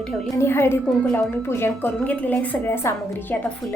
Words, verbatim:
ठेवली आणि हळदी कुंकू लावून मी पूजन करून घेतलेलं आहे सगळ्या सामग्रीची. आता फुलं